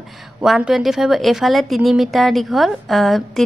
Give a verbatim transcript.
one twenty-five এফালে তিনি metre দীঘল